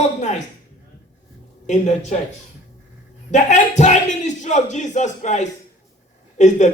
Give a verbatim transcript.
recognized in the church. The end time ministry of Jesus Christ is the